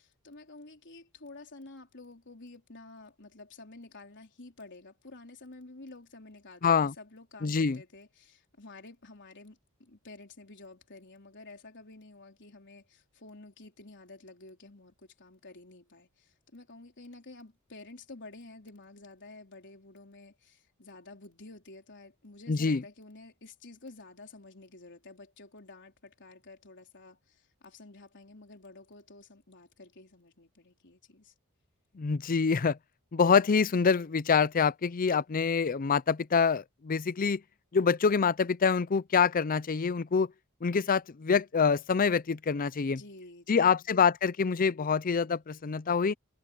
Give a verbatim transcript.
तो मैं कहूँगी कि थोड़ा-सा ना आप लोगों को भी अपना मतलब समय निकालना ही पड़ेगा। पुराने समय में भी लोग समय निकालते थे, हाँ, सब लोग काम जी। करते थे। हमारे हमारे पेरेंट्स ने भी जॉब करी है, मगर ऐसा कभी नहीं हुआ कि हमें फ़ोन की इतनी आदत लग गई हो कि हम और कुछ काम कर ही नहीं पाए। तो मैं कहूँगी कहीं न कहीं अब पेरेंट्स तो बड़े हैं, दिमाग ज़्यादा है, बड़े-बूढ़ों में ज़्यादा बुद्धि होती है, तो आई मुझे ऐसा जी। लगता है कि उन्हें इस चीज़ को ज़्यादा समझने की ज़रूरत है। बच्चों को डाँट-फटकार कर थोड़ा-सा आप समझा पाएँगे, मगर बड़ों को तो सम बात करके ही समझनी पड़ेगी ये चीज़। जी। बहुत ही सुंदर विचार थे आपके कि आपने माता-पिता बेसिकली जो बच्चों के माता-पिता हैं उनको क्या करना चाहिए, उनको उनके साथ व्यक्त अ, समय व्यतीत करना चाहिए। जी, जी, जी। आपसे बात करके मुझे बहुत ही ज़्यादा प्रसन्नता हुई।